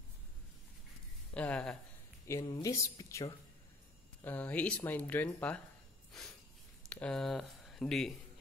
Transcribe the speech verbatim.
Uh, in this picture, uh, he is my grandpa. Uh, the